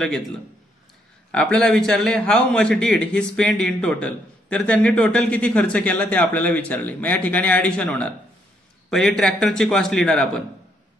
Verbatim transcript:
घेतलं. आपल्याला विचारले how much deed he spend in total, तर त्यांनी टोटल किती खर्च केला ते आपल्याला विचारले. मग या ठिकाणी ऍडिशन होणार. पहिले ट्रॅक्टरची कॉस्ट लिहिणार आपण.